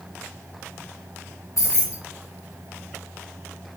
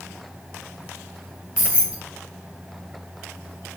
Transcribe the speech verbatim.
(no speech)